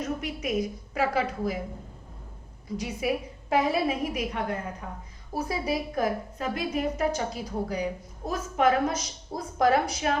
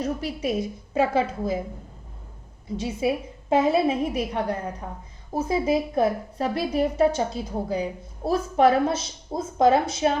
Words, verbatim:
रूपी तेज प्रकट हुए जिसे पहले नहीं देखा गया था। उसे देखकर सभी देवता चकित हो गए। उस परम उस परम श्याम